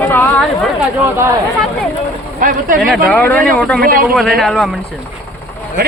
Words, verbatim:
એને ઢાળવાની ઓટોમેટિક ઉભો થઈને હાલવા મળશે.